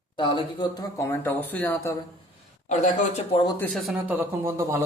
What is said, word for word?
তাহলে কি করতে হবে, কমেন্ট অবশ্যই জানাতে হবে। আর দেখা হচ্ছে পরবর্তী সেশনে, ততক্ষণ পর্যন্ত ভালো